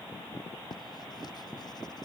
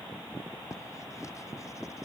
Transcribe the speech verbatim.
(no speech)